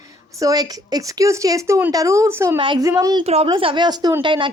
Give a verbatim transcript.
So X excuse చేస్తూ ఉంటారు. So maximum problems అవే వస్తూ ఉంటాయి నాకు